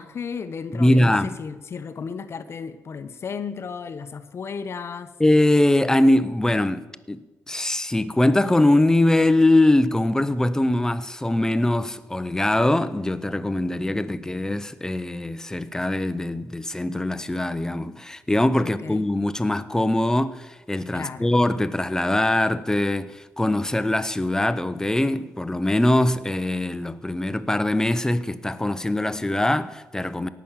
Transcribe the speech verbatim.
Dentro, no sé Mira, si, si recomiendas quedarte por el centro, en las afueras. eh, a ni- bueno, si cuentas con un nivel, con un presupuesto más o menos holgado, yo te recomendaría que te quedes eh, cerca de- de- del centro de la ciudad, digamos. Digamos porque es Ok, como mucho más cómodo el claro. transporte, trasladarte, conocer la ciudad, ¿ok? Por lo menos eh, los primeros par de meses que estás conociendo la ciudad, te recomiendo